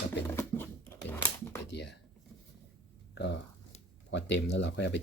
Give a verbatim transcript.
ก็เป็นเป็นไอเดียก็พอเต็มแล้วเราก็เอาไป